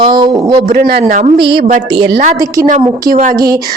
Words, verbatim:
ಒಬ್ರನ್ನ ನಂಬಿ, ಬಟ್ ಎಲ್ಲದಕ್ಕಿಂತ ಮುಖ್ಯವಾಗಿ